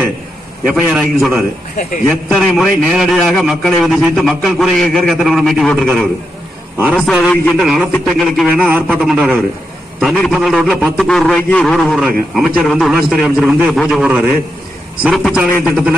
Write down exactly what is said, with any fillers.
FIR ஆகின்னு சொல்றாரு. எத்தனை முறை நேரடியாக மக்களை வந்து சேர்த்து மக்கள் குறை கேட்கறதுக்கு எத்தனை முறை மீட்டிங் போட்டிருக்காரு அவரு. அரசு அறிவிக்கின்ற நலத்திட்டங்களுக்கு வேணா ஆர்ப்பாட்டம் பண்றாரு அவரு. தண்ணீர் பந்தல் ரோட்ல பத்து கோடி ரூபாய்க்கு ரோடு போடுறாங்க. அமைச்சர் வந்து உள்ளாட்சித்துறை அமைச்சர் வந்து பூஜை போடுறாரு. சிறப்பு சாலை திட்டத்தில்